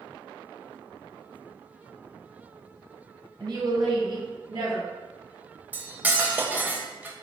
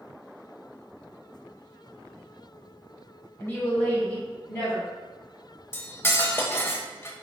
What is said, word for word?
And you, a lady, never.